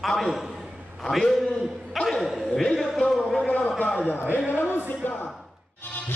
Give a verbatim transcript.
Amén. Amén. Amén. Venga todo, venga la batalla, venga la música.